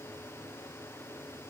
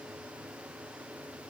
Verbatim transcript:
(no speech)